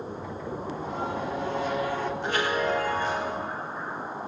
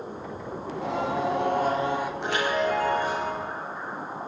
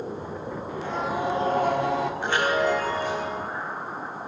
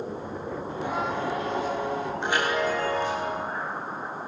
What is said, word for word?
(no speech)